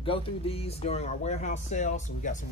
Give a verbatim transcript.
go through these during our warehouse sale. So we got some